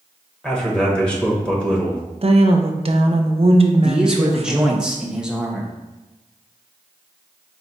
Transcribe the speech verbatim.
After that they spoke but little. Diana looked down on the wounded man. These were the joints in his armor.